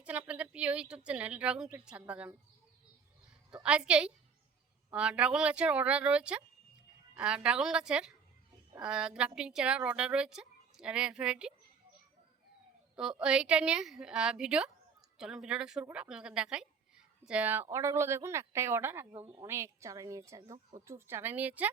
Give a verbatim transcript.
আপনাদের প্রিয় YouTube channel dragon fruit ছাদ বাগান। তো আজকেই ড্রাগন গাছের অর্ডার রয়েছে, ড্রাগন গাছের গ্রাফটিং চারার অর্ডার রয়েছে রেয়ার ভ্যারাইটি। তো এইটা নিয়ে ভিডিও, চলুন ভিডিওটা শুরু করে আপনাদের দেখাই যে অর্ডারগুলো দেখুন। একটাই অর্ডার, একদম অনেক চারা নিয়েছে, একদম প্রচুর চারা নিয়েছে।